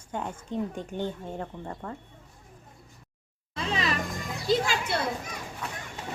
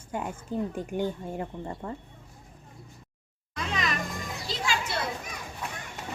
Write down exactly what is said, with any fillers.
Ice cream দেখলেই হয় এরকম ব্যাপার। কি খাচ্ছো?